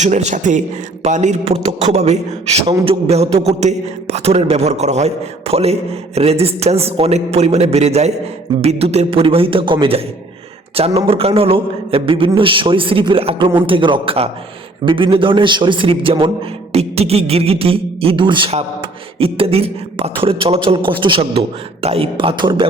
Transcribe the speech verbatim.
দূষণের সাথে পানির প্রত্যক্ষভাবে সংযোগ ব্যাহত করতে পাথরের ব্যবহার করা হয়, ফলে রেজিস্ট্যান্স অনেক পরিমাণে বেড়ে যায়, বিদ্যুতের পরিবাহিতা কমে যায়। চার নম্বর কারণ হলো বিভিন্ন সরীসৃপের আক্রমণ থেকে রক্ষা। বিভিন্ন ধরনের সরীসৃপ যেমন টিকটিকি, গিরগিটি, ইঁদুর, সাপ ইত্যাদির পাথরের চলাচল কষ্টসাধ্য, তাই পাথর